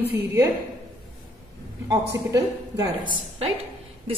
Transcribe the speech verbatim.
inferior occipital gyrus, right? This